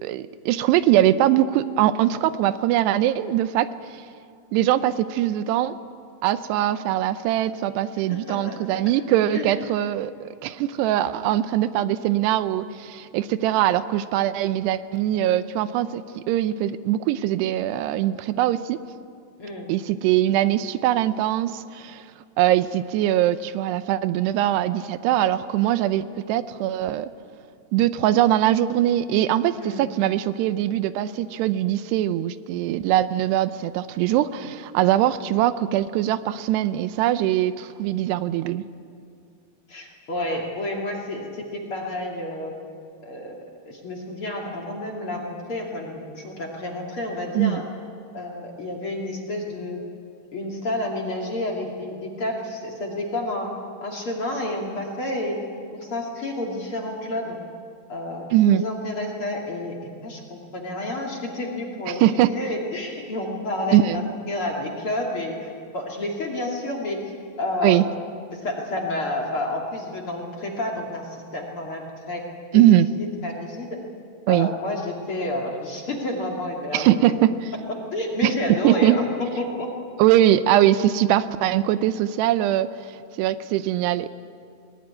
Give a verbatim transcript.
je trouvais qu'il n'y avait pas beaucoup, en, en tout cas pour ma première année de fac, les gens passaient plus de temps à soit faire la fête, soit passer du temps entre amis que qu'être euh, qu'être euh, en train de faire des séminaires ou et cetera. Alors que je parlais avec mes amis, euh, tu vois, en France, qui eux, ils faisaient, beaucoup, ils faisaient des, euh, une prépa aussi. Et Mm. c'était une année super intense. Euh, ils étaient, euh, tu vois, à la fac de neuf heures à dix-sept heures, alors que moi, j'avais peut-être euh, deux, trois heures dans la journée. Et en fait, c'était ça qui m'avait choqué au début de passer, tu vois, du lycée où j'étais là de neuf heures à dix-sept heures tous les jours, à savoir, tu vois, que quelques heures par semaine. Et ça, j'ai trouvé bizarre au début. Ouais, ouais, moi c'est- c'était pareil. euh, euh, je me souviens avant même la rentrée, enfin le jour de la pré-rentrée, on va dire, Mm. euh, il y avait une espèce de une salle aménagée avec des, des tables. Ça ça faisait comme un, un chemin et on passait et pour s'inscrire aux différents clubs euh, qui nous Mhm. intéressaient. Et, et moi je comprenais rien. J'étais venue pour essayer et, et on me parlait de Mhm. m'inscrire à des clubs et bon, je l'ai fait bien sûr, mais euh, Oui. ça, ça m'a, enfin, en plus venant de prépa, donc un système quand même très Mhm. compliqué, très rigide, euh, Oui. moi j'étais euh, j'étais vraiment émerveillée. Mais j'ai adoré, hein. Oui, oui. Ah oui, c'est super. Enfin, un côté social, euh, c'est vrai que c'est génial.